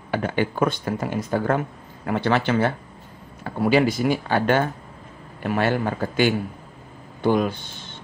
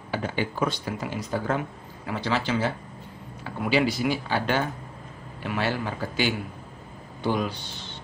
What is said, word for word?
ada e-course tentang Instagram, nah macam-macam ya. Nah, kemudian di sini ada email marketing tools.